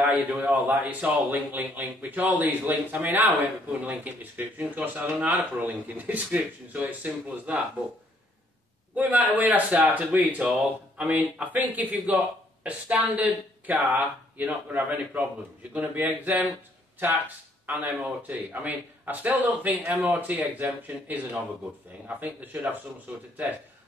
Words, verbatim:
how you do it, all that, it's all link, link, link, which all these links, I mean, I won't be putting a link in the description, because I don't know how to put a link in the description, so it's simple as that. But going back to where I started with it all, I mean, I think if you've got a standard car, you're not going to have any problems. You're going to be exempt, tax and M O T. I mean, I still don't think M O T exemption isn't of a good thing. I think they should have some sort of test.